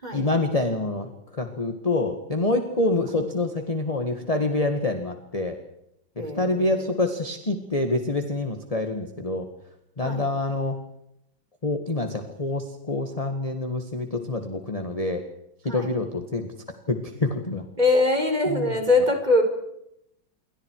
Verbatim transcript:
居間みたいなのの区画と、でもう一個そっちの先の方にふたり部屋みたいなのがあって、でふたり部屋とそこは仕切って別々にも使えるんですけど、だんだんあのこう今じゃあ高校さんねんの娘と妻と僕なので、広々と全部使うっていうことが。えー、いいですね、贅沢。